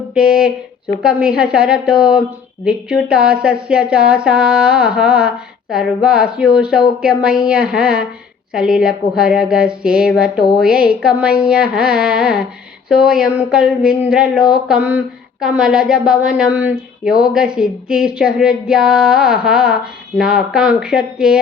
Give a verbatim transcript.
सुखमिह शरतो विच्युतासस्य चासाः सर्वास्यु सौख्यमय्यः सलिलकुहरगस्येव तोयैकमय्यः सोऽयं कल्विन्द्रलोकं कमलजभवनं योगसिद्धिश्च हृद्याः नाकाङ्क्षत्ये